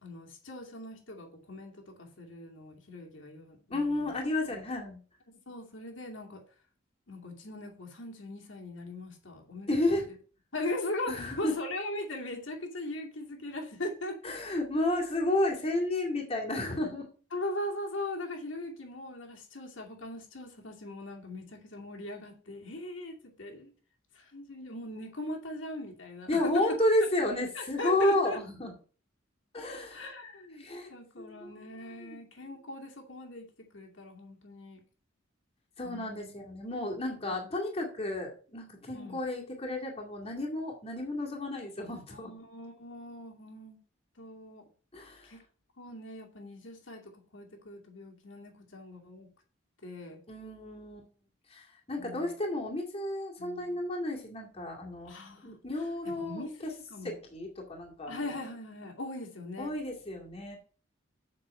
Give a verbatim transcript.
あの視聴者の人がこうコメントとかするのをひろゆきが言ううのん、ありますよね。はい。そう、それでなんか、なんかうちの猫がさんじゅうにさいになりました。おめでとうって。あ、すごい。もうそれを見てめちゃくちゃ勇気づけられる。わあ、すごい、仙人みたいな。そうそうそうそう、だからひろゆきもなんか視聴者、他の視聴者たちもなんかめちゃくちゃ盛り上がって、えーっつって、さんじゅうにもう猫股じゃんみたいな。いや、本当ですよね、すごい。だからね、健康でそこまで生きてくれたら本当に、そうなんですよね。もうなんか、とにかく、なんか健康でいてくれれば、もう何も何も望まないですよ、本当。もう本当結構ね、やっぱにじゅっさいとか超えてくると病気な猫ちゃんが多くて、うーん。なんかどうしてもお水そんなに飲まないし、なんかあの尿路結石とかなんかあはいはいのはいはいはい、多いですよね。多いですよね。